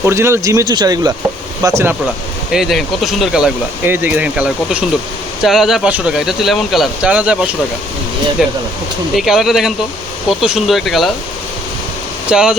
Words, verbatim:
Original Jimmy Choo শাড়িগুলো পাচ্ছেন আপনারা। এই দেখেন কত সুন্দর কালারগুলো, এই যে দেখেন কালার কত সুন্দর, চার হাজার পাঁচশো টাকা। এটা হচ্ছে লেমন কালার, চার হাজার পাঁচশো টাকা। এই কালারটা দেখেন তো কত সুন্দর একটা কালার, চার হাজার